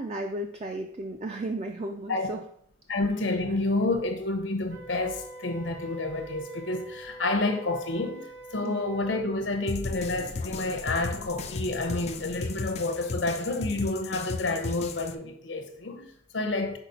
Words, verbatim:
and I will try it in in my home I, also. I'm telling you, it would be the best thing that you would ever taste because I like coffee. So what I do is I take vanilla ice cream, I add coffee, I mean a little bit of water so that you know you don't have the granules when you eat the ice cream. So I like